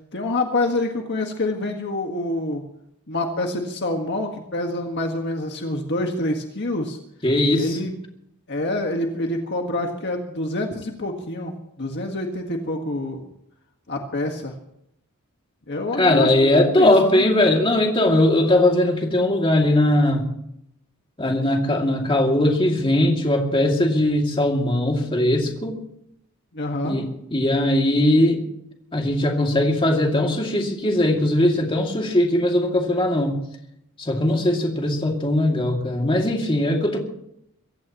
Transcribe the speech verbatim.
Tem um rapaz ali que eu conheço que ele vende o, o- uma peça de salmão que pesa mais ou menos assim uns dois três quilos. Que isso? Ele é, ele, ele cobra, acho que é duzentos e pouquinho, duzentos e oitenta e pouco a peça. É um Cara, negócio aí é bem top, hein, pensado. velho? Não, então, eu, eu tava vendo que tem um lugar ali na, ali na, Ca- na Caoa que vende uma peça de salmão fresco Aham. e, e aí a gente já consegue fazer até um sushi se quiser. Inclusive, tem até um sushi aqui, mas eu nunca fui lá, não. Só que eu não sei se o preço tá tão legal, cara. Mas enfim, é o que eu tô